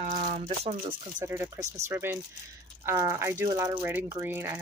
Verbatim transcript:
Um, this one is considered a Christmas ribbon. Uh, I do a lot of red and green. I